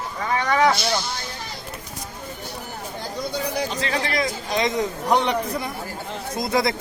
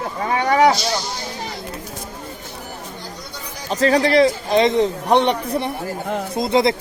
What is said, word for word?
আচ্ছা, এখান থেকে ভালো লাগতেছে না সমুদ্র দেখতে?